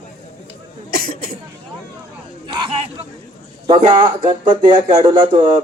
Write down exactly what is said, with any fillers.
बघा गणपत या खेळाडूला तो